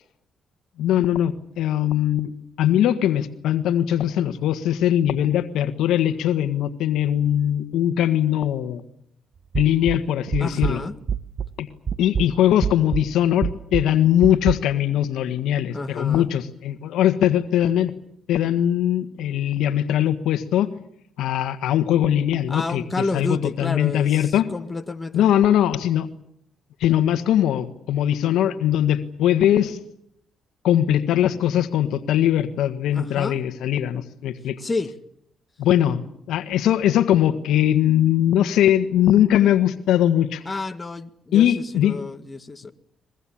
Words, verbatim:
No, no, no. Em, a mí lo que me espanta muchas veces en los juegos es el nivel de apertura, el hecho de no tener un, un camino lineal, por así decirlo. Ajá, Y, y juegos como Dishonored te dan muchos caminos no lineales, pero ajá. muchos. Eh, Ahora te, te dan el, te dan el diametral opuesto a, a un juego lineal, ¿no? Ah, un Que, que Call es of algo Duty, claro, totalmente es abierto. completamente No, no, no, sino, sino más como, como Dishonored, en donde puedes completar las cosas con total libertad de entrada y Ajá. de salida, no sé si me explico. Sí. Bueno, ah, eso, eso como que, no sé, nunca me ha gustado mucho. Ah, no, yo ese Y sí di- lo, yo sí eso.